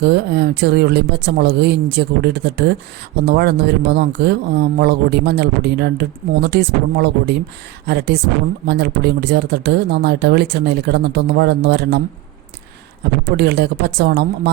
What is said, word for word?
ചെറിയുള്ളിയും പച്ചമുളക് ഇഞ്ചിയൊക്കെ കൂടി എടുത്തിട്ട് ഒന്ന് വഴന്ന് വരുമ്പോൾ നമുക്ക് മുളക് പൊടിയും മഞ്ഞൾപ്പൊടിയും രണ്ട് മൂന്ന് ടീസ്പൂൺ മുളക് പൊടിയും അര ടീസ്പൂൺ മഞ്ഞൾപ്പൊടിയും കൂടി ചേർത്തിട്ട് നന്നായിട്ട് വെളിച്ചെണ്ണയിൽ കിടന്നിട്ടൊന്ന് വഴന്ന് വരണം. അപ്പോൾ പൊടികളുടെയൊക്കെ പച്ചമണം